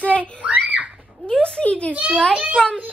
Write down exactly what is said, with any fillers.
say, you see this, right? From